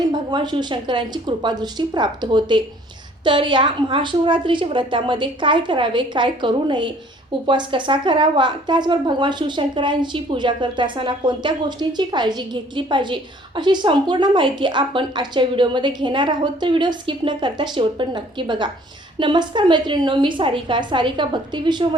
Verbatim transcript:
भगवान शिवशंकरांची कृपादृष्टी प्राप्त होते। तर या महाशिवरात्रीच्या व्रतामध्ये काय करावे, काय करू नये, उपवास कसा करावा, त्याचबरोबर भगवान शिवशंकरांची पूजा करत असताना कोणत्या गोष्टींची काळजी घेतली पाहिजे, अशी संपूर्ण माहिती आपण आजच्या व्हिडिओमध्ये घेणार आहोत। तर व्हिडिओ स्किप न करता शेवटपर्यंत नक्की बघा। नमस्कार मैत्रिणींनो, मी सारिका सारिका भक्ती विश्व